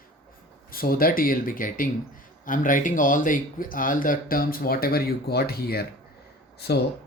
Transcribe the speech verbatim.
So that you'll be getting, I'm writing all the equi- all the terms whatever you got here. So